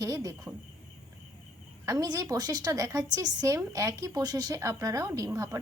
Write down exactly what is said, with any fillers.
খেয়ে দেখুন। আমি যে প্রসেসটা দেখাচ্ছি সেম একই প্রসেসে আপনারাও ডিম ভাপা